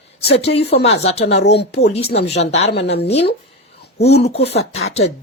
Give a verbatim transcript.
satria io fa mahazatra anareo amin'ny police na amin'ny gendarme na amin'ino olo koa fa tatra